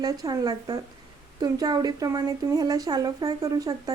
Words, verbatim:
छान लागतात. तुमच्या आवडीप्रमाणे तुम्ही ह्याला शॅलो फ्राय करू शकता